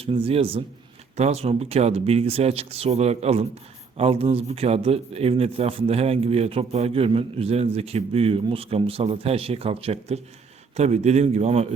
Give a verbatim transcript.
isminizi yazın. Daha sonra bu kağıdı bilgisayar çıktısı olarak alın. Aldığınız bu kağıdı evin etrafında herhangi bir yere toprağa gömün. Üzerinizdeki büyü, muska, musallat her şey kalkacaktır. Tabii dediğim gibi ama